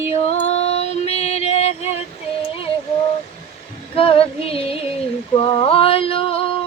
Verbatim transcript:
में रहते हो कभी ग्वालों